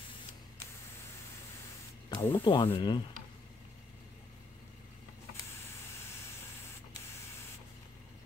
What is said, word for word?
나오도 하네.